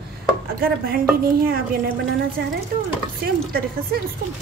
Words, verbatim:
अगर भिंडी नहीं है, आप ये नहीं बनाना चाह रहे हैं तो सेम तरीके से इसको